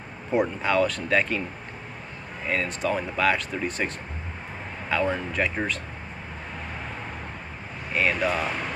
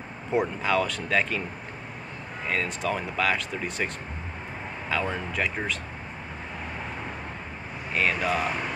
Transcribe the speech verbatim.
port and polish and decking, and installing the Bosch thirty-six hour injectors. And uh,